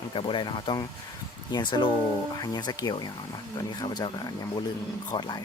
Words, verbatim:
มันก็บ่ได้เนาะต้องเรียนสโลว์เรียนสเกลอย่างเนาะตอนนี้ข้าพเจ้าก็ยังบ่ลืมคอร์ดหลาย